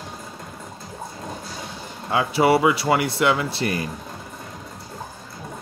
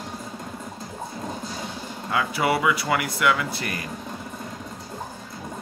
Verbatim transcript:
October twenty seventeen.